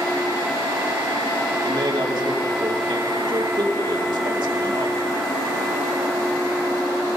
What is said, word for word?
Maybe I was looking for a quickly responsible.